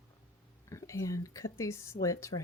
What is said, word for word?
and cut these slits right